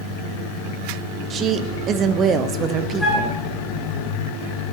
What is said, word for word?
She is in Wales with her people.